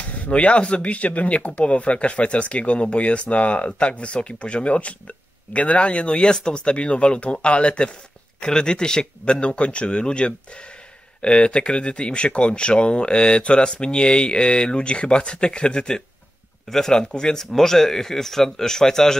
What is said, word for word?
no ja osobiście bym nie kupował franka szwajcarskiego, no bo jest na tak wysokim poziomie. Generalnie no jest tą stabilną walutą, ale te kredyty się będą kończyły. Ludzie, te kredyty im się kończą. Coraz mniej ludzi chyba chce te kredyty we franku, więc może Szwajcarzy